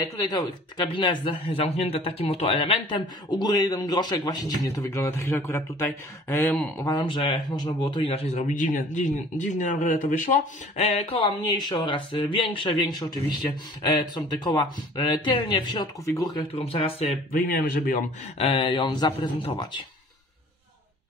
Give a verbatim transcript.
Tutaj to kabina jest zamknięta takim oto elementem, u góry jeden groszek, właśnie dziwnie to wygląda, także akurat tutaj um, uważam, że można było to inaczej zrobić, dziwnie, dziwnie, dziwnie naprawdę to wyszło. E, koła mniejsze oraz większe, większe oczywiście e, to są te koła e, tylnie, w środku figurkę, którą zaraz wyjmiemy, żeby ją, e, ją zaprezentować.